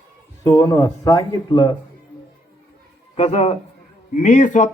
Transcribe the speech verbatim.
सोनं सांगितलं कसं मी स्वतः